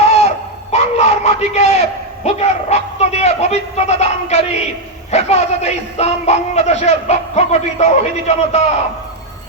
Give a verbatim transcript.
বাংলার মাটিকে বুকের রক্ত দিয়ে পবিত্রতা দানকারী হেফাজতে ইসলাম বাংলাদেশের লক্ষ কোটি তৌহিদি জনতা